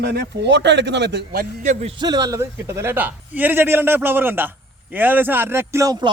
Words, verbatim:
തന്നെ ഫോട്ടോ എടുക്കുന്ന സമയത്ത് വലിയ വിഷ്വൽ നല്ലത് കിട്ടുന്നില്ല കേട്ടാ. ഈ ഒരു ചെടിയിലുണ്ടായ ഫ്ലവർ കണ്ടാ ഏകദേശം അര കിലോ ഫ്ലവർ